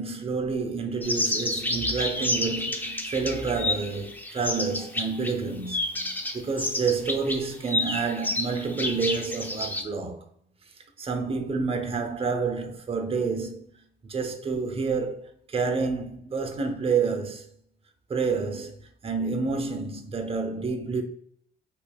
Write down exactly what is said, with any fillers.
slowly introduce is interacting with fellow travel, travelers and pilgrims because their stories can add multiple layers of our blog. Some people might have traveled for days just to hear carrying personal prayers, prayers and emotions that are deeply